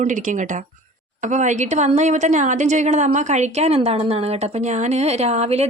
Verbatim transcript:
കൊണ്ടിരിക്കും കേട്ടോ. അപ്പോൾ വൈകിട്ട് വന്നു കഴിയുമ്പോൾ തന്നെ ആദ്യം ചോദിക്കണത് അമ്മ കഴിക്കാൻ എന്താണെന്നാണ് കേട്ടോ. അപ്പോൾ ഞാൻ രാവിലെ